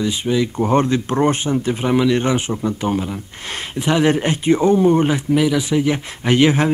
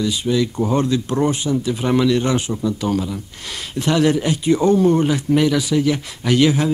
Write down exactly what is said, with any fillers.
sveik og horfði brosandi framan í rannsóknardómarann. Það er ekki ómögulegt meira að segja að ég hafi